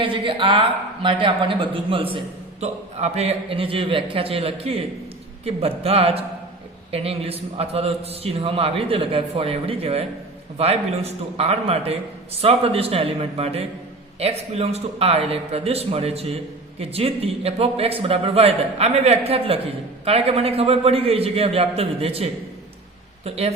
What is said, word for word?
છે કે આ માટે આપણને બધું જ મળશે. તો આપણે એની જે વ્યાખ્યા છે એ લખીએ કે બધા જ એને ઇંગ્લિશ અથવા તો ચિહ્નમાં આવી રીતે લગાવે, ફોર એવરી કહેવાય. વાય બિલોંગ્સ ટુ આર માટે સપ્રદેશના એલિમેન્ટ માટે એક્સ બિલોંગ્સ ટુ આર એટલે પ્રદેશ મળે છે કે જેથી એફ ઓફ એક્સ બરાબર વાય થાય. આ મેં વ્યાખ્યા જ લખી છે કારણ કે મને ખબર પડી ગઈ છે કે આ વ્યાપ્ત વિધેય છે. તો એફ